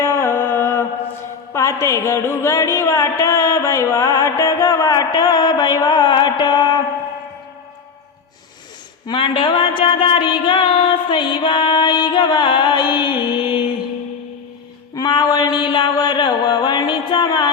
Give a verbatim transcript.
पाते घडू घडी वाट बाई वाट ग वाट बाई वाट मांडवाच्या दारी ग सईबाई ग बाई मावळणीला वर वळणीचा